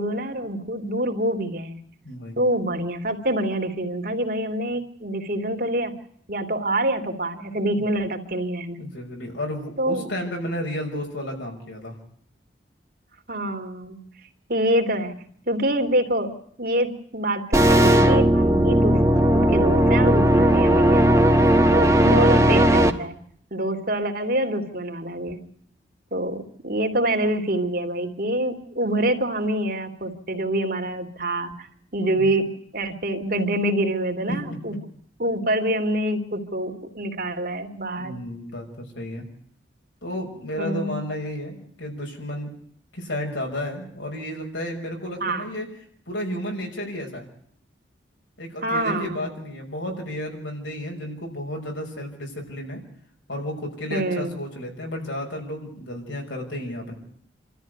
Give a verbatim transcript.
वो ना दूर हो भी गए तो बढ़िया, सबसे बढ़िया डिसीजन था कि भाई हमने एक डिसीजन तो लिया, या तो आर या तो पार, ऐसे बीच में लटक के नहीं रहना। एग्जैक्टली, और वो- तो उस टाइम पे मैंने रियल दोस्त वाला काम किया था। हाँ, ये तो है, क्योंकि देखो, ये बात तो सही है कि हम ही दोस्त के दोस्त हैं और दुश्मन भी हमें हैं। तो दोनों फेस रहता है, दोस्त वाला भी और दुश्मन वाला भी है। तो ये तो मैंने भी फील किया भाई कि उभरे तो हम ही हैं खुद से, जो भी हमारा था, जो भी ऐसे गड्ढे में गिरे हुए थे ना, ऊ- ऊपर भी हमने ही खुद को निकाला है बाहर। हम्म, बात तो सही है। तो मेरा तो हम्म। मानना यही है कि दुश्मन की साइड ज्यादा है, और ये लगता है, मेरे को लगता है ना, हाँ। ये पूरा ह्यूमन नेचर ही ऐसा है। एक अकेले की बात हाँ। नहीं है, बहुत रेयर बंदे ही हैं जिनको बहुत ज्यादा सेल्फ डिसिप्लिन है और वो खुद के लिए अच्छा हम्म। सोच लेते हैं, बट ज्यादातर लोग गलतियां करते ही हैं यहाँ पे।